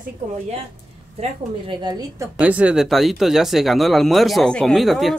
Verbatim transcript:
Así como ya trajo mi regalito. Ese detallito ya se ganó el almuerzo o comida, tía.